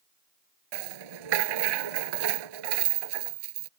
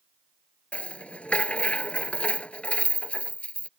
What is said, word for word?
(no speech)